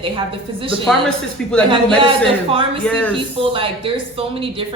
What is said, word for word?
They have the physician. The pharmacist people that do medicine. Yeah, the pharmacy yes. people. Like, there's so many different